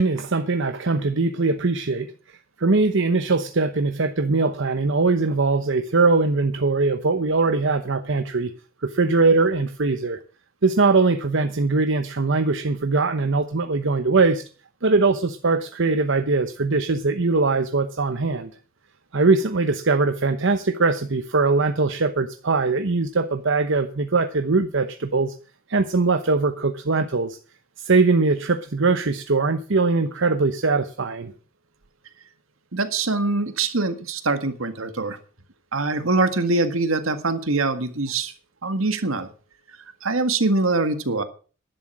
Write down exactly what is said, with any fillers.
is something I've come to deeply appreciate. For me, the initial step in effective meal planning always involves a thorough inventory of what we already have in our pantry, refrigerator, and freezer. This not only prevents ingredients from languishing, forgotten, and ultimately going to waste, but it also sparks creative ideas for dishes that utilize what's on hand. I recently discovered a fantastic recipe for a lentil shepherd's pie that used up a bag of neglected root vegetables and some leftover cooked lentils, saving me a trip to the grocery store and feeling incredibly satisfying. That's an excellent starting point, Arthur. I wholeheartedly agree that a pantry audit is foundational. I have a similar ritual.